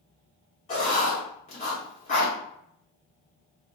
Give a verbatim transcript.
(no speech)